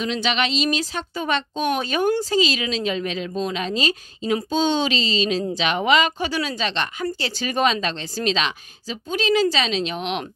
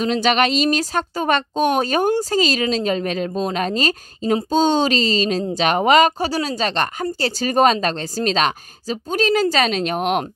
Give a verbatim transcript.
두는 자가 이미 삭도 받고 영생에 이르는 열매를 모으나니 이는 뿌리는 자와 거두는 자가 함께 즐거워한다고 했습니다. 그래서 뿌리는 자는요,